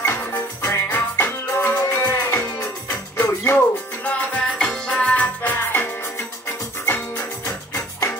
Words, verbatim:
Yo, yo.